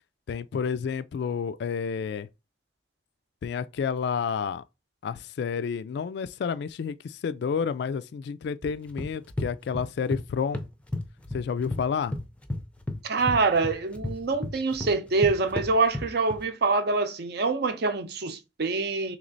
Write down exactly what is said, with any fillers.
Tem, por exemplo, é, tem aquela a série não necessariamente enriquecedora, mas assim de entretenimento, que é aquela série From. Você já ouviu falar? Cara, eu não tenho certeza, mas eu acho que eu já ouvi falar dela assim. É uma que é um suspense.